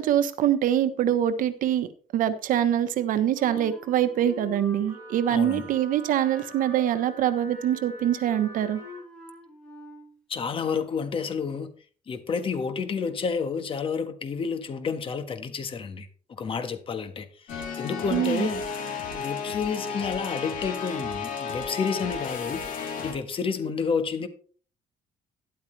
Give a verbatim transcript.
చూసుకుంటే ఇప్పుడు OTT, web channels ఇవన్నీ చాలా ఎక్కువైపోయాయి కదండీ! ఇవన్నీ అవునండి. టీవీ ఛానల్స్ మీద ఎలా ప్రభావితం చూపించాయంటారు? చాలా వరకు అంటే అసలు ఎప్పుడైతే ఈ ఓటీటీలొచ్చాయో చాలా వరకు టీవీలో చూడడం చాలా తగ్గిచ్చేసారండి. ఒక మాట చెప్పాలంటే. ఎందుకు అంటే హ్మ్. వెబ్ సీరీస్‌కి అలా అడిక్ట్ అయిపోయాము. వెబ్ సీరీస్ అని కాదు. ఈ వెబ్ సీరీస్ ముందుగా వచ్చింది